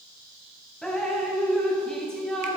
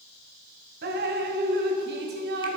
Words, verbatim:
(no speech)